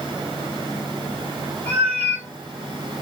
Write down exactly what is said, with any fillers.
(no speech)